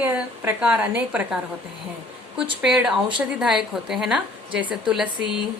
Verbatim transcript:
प्रकार अनेक प्रकार होते हैं। कुछ पेड़ औषधिदायक होते हैं ना, जैसे तुलसी,